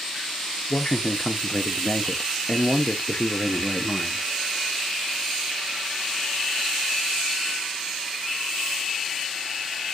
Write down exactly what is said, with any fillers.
Washington contemplated the banquet, and wondered if he were in his right mind.